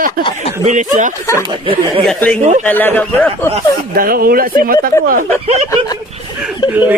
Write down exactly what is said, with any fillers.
Bilis ha? Galing mo talaga bro. Nakakula si mata ko ah.